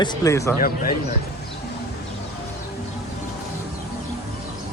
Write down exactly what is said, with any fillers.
Nice place, huh? Yeah, very nice.